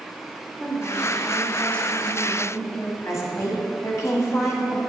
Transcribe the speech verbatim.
Presently there came flying